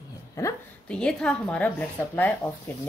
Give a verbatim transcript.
है ना। तो ये था हमारा ब्लड सप्लाई ऑफ किडनी।